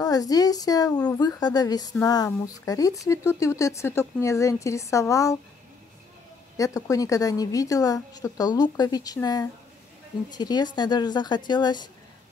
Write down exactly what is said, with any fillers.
А здесь у выхода весна, мускари цветут. И вот этот цветок меня заинтересовал. Я такой никогда не видела. Что-то луковичное, интересное. Даже захотелось